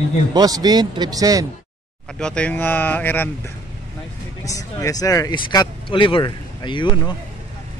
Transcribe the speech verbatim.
Boss Vin, Tripsen. Kadwa tayong uh, errand. Nice meeting you, sir. Yes sir, Scott Oliver. Ayun no.